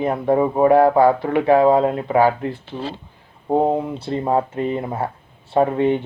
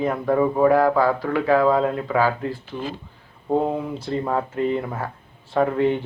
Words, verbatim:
అందరూ కూడా పాత్రులు కావాలని ప్రార్థిస్తూ ఓం శ్రీమాత్రే నమః. సర్వే